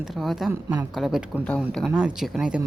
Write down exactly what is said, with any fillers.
తర్వాత మనం కలబెట్టుకుంటూ ఉంటే కన్నా అది చికెన్ అయితే